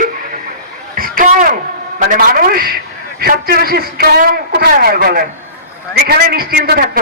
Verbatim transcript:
Strong মানে মানুষ সবচেয়ে বেশি স্ট্রং কোথায় হয় বলেন? যেখানে নিশ্চিন্ত থাকতে